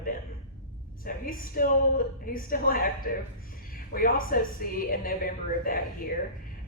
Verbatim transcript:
been. So he's still, he's still active. We also see in November of that year